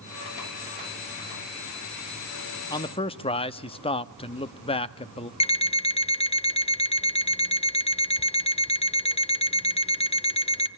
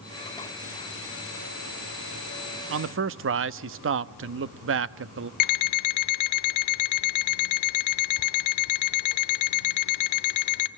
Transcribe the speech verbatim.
On the first rise, he stopped and looked back at the